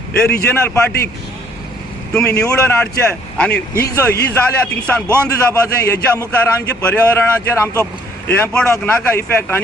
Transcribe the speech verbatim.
हे रिजनल पार्टीक तुमी निवडून हाडचे आनी ही जो ही जाल्या थिंगसान बंद जावपाचें हेज्या मुखार आमचे पर्यावरणाचेर आमचो हें पडोंक नाका इफेक्ट.